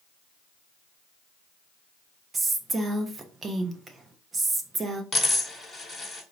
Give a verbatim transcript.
Stealth Incorporated. Stealth.